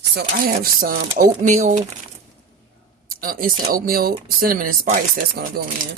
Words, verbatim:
So I have some oatmeal, uh, instant oatmeal, cinnamon and spice that's going to go in.